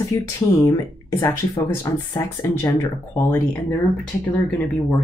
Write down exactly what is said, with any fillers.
View team is actually focused on sex and gender equality, and they're in particular going to be working